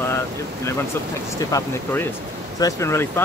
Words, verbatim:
Uh, you know, run sort of taxi step up in their careers. So that's been really fun.